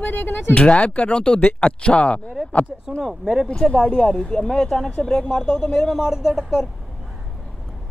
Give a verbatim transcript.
मैं देखना चाहिए। ड्राइव कर रहा हूँ तो दे... अच्छा मेरे पीछे, अब... सुनो मेरे पीछे गाड़ी आ रही थी, अब मैं अचानक से ब्रेक मारता हूँ तो मेरे में मार देता टक्कर।